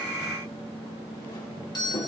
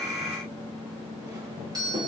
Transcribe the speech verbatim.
(no speech)